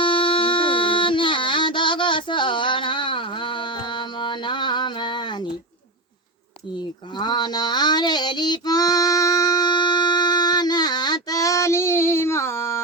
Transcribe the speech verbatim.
कानारेली पान तली मा